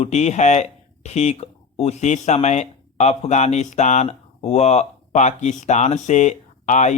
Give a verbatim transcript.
छुट्टी है। ठीक उसी समय अफगानिस्तान व पाकिस्तान से आई